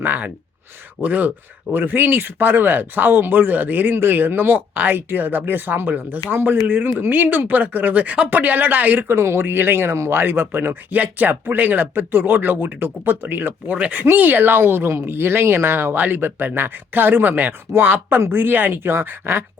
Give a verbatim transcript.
Man. ஒரு ஒரு Phoenix பறவை சாவும் பொழுது அது எரிந்து என்னமோ ஆயிட்டு அது அப்படியே சாம்பல், அந்த சாம்பலில் இருந்து மீண்டும் பிறக்கிறது. அப்படி அல்லடா இருக்கணும் ஒரு இளைஞனும் வாலிப பெண்ணும். எச்ச பிள்ளைங்களை பெற்று ரோட்டில் விட்டுட்டு குப்பத்தொடியில் போடுற நீ எல்லாம் ஒரு இளைஞனா வாலிப பெண்ணா? கருமமே, உன் அப்பன் பிரியாணிக்கும்